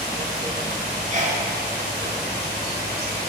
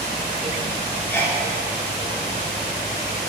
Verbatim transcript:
(no speech)